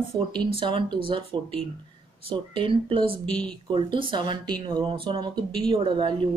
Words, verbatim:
fourteen, seven twos are fourteen. So ten plus b equal to seventeen varum. So namakku b oda value